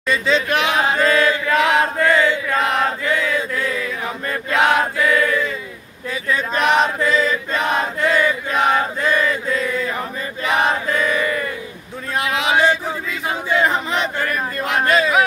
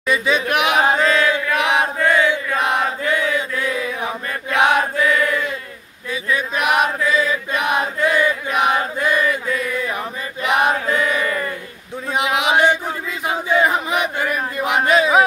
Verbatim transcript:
दे दे प्यार दे प्यार दे प्यार दे दे हमें प्यार दे दे दे प्यार दे प्यार दे प्यार दे दे हमें प्यार दे। दुनिया वाले कुछ भी समझे हम हैं तेरे दीवाने।